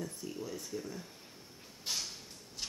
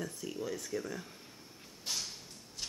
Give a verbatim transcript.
Let's see what it's giving.